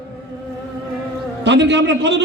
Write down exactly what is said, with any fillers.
তাদেরকে আমরা কত